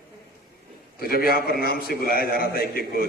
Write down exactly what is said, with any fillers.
तो जब यहाँ पर नाम से बुलाया जा रहा था एक एक को